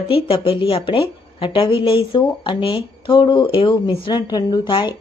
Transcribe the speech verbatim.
તપેલી આપણે હટાવી લઈશું અને થોડું એવું મિશ્રણ ઠંડુ થાય